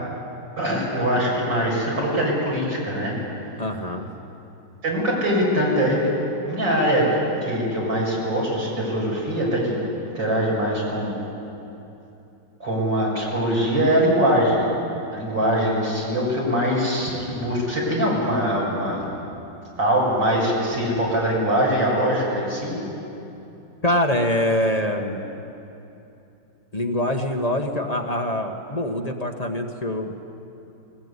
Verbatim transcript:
Eu acho demais. Você falou que é de política, né? Aham. Você nunca teve tanta. Minha área que, que eu mais gosto, assim, da filosofia, até que interage mais com, com a psicologia, é a linguagem. A linguagem em si é o que eu mais busco. Você tem alguma, alguma algo mais que seja focado na linguagem, a lógica em si? Cara, é. Linguagem e lógica. A, a- Bom, o departamento que eu